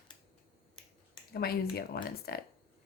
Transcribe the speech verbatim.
I might use the other one instead.